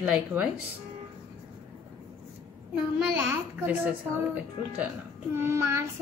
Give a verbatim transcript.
Likewise, Mama, this is how it will turn out.